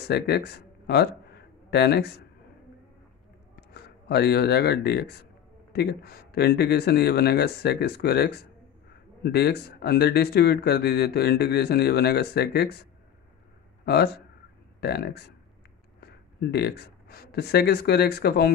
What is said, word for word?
सेक x और ten x और ये हो जाएगा डी एक्स। ठीक है, तो इंटीग्रेशन ये बनेगा sec square x D x, अंदर डिस्ट्रीब्यूट कर दीजिए तो इंटीग्रेशन ये बनेगा सेक एक्स और टेन एक्स डी एक्स। तो सेक स्क्वायर एक्स का फॉर्म